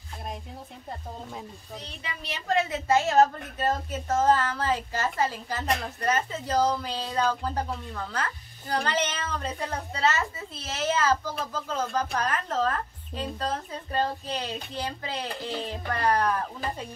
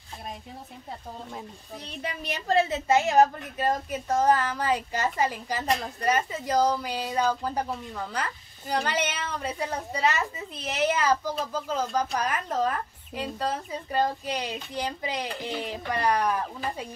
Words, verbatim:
Agradeciendo siempre a todos. Bueno, sí, también por el detalle, ¿va? Porque creo que toda ama de casa le encantan los trastes. Yo me he dado cuenta con mi mamá. Mi mamá sí. le llegan a ofrecer los trastes y ella poco a poco los va pagando, ¿va? Sí. Entonces creo que siempre eh, para una señora